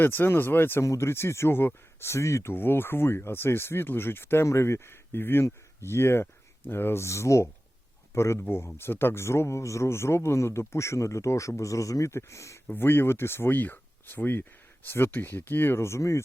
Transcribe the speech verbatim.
Це називається мудреці цього світу, волхви. А цей світ лежить в темряві і він є зло перед Богом. Це так зроблено, допущено для того, щоб зрозуміти, виявити своїх, свої святих, які розуміють